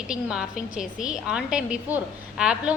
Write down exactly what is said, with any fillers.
meeting morphing చేసి on time before యాప్లో